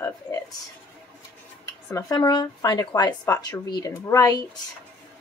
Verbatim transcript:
of it. Some ephemera, find a quiet spot to read and write.